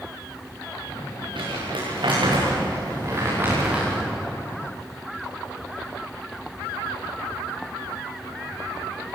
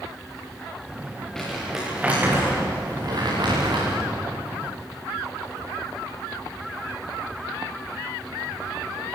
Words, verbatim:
(no speech)